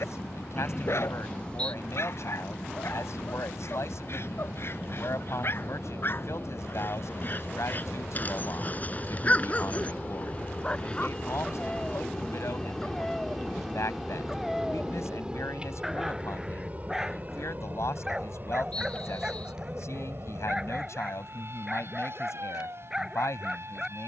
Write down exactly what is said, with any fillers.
cast a bird before a male child as he were a slice of meat, whereupon the merchant fulfilled his vows in gratitude to Allah, to whom be honor and glory, and gave alms to both the widow and the orphan. Back then, weakness and weariness came upon him, and he feared the loss of his wealth and possessions, seeing he had no child whom he might make his heir, and by whom his name